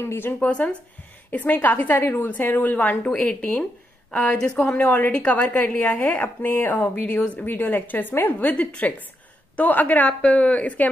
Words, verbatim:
इंडिजिनेट persons. इसमें काफी सारे रूल्स हैं, रूल वन टू एटीन, जिसको हमने ऑलरेडी कवर कर लिया है अपने वीडियोस वीडियो लेक्चर्स में विद ट्रिक्स। तो अगर आप इसके